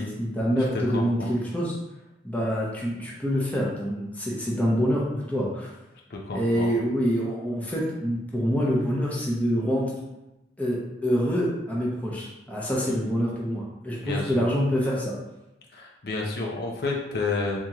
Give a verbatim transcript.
si ta mère te Tellement, demande quelque chose, bah, tu tu peux le faire, donc c'est c'est un bonheur pour toi je te comprends. Et oui, en en fait, mmh, pour moi, le bonheur, c'est de rendre, heu, heureux à mes proches. Ah ça, c'est le bonheur pour moi et je Bien pense que sûr, l'argent peut faire ça. bien sûr. En fait, heu